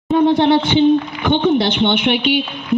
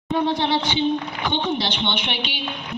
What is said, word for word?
জানাচ্ছেন খোকন দাস মহাশয়কে।